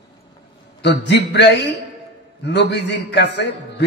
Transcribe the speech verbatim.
তো জিব্রাইল নবীজির কাছে